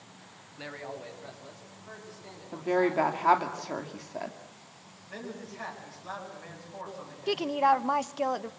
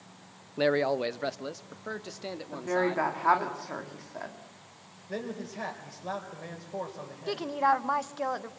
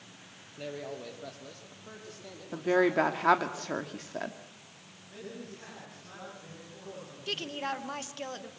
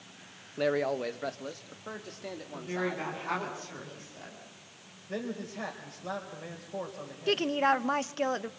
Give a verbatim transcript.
Larry, always restless, preferred to stand at one side. Very bad habit, sir, he said. Then with his hat, he slapped the man's horse on the head. He can eat out of my skillet.